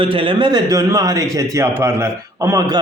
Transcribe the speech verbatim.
öteleme ve dönme hareketi yaparlar. Ama